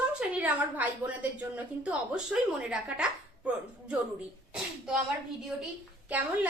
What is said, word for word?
প্রথম শ্রেণীর আমার ভাই বোনেদের জন্য কিন্তু অবশ্যই মনে রাখাটা জরুরি। তো আমার ভিডিওটি কেমন